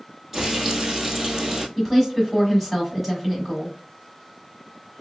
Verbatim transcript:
He placed before himself a definite goal.